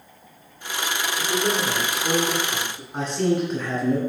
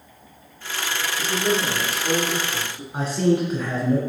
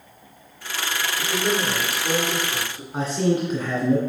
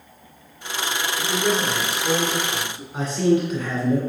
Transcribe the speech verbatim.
I seemed to have no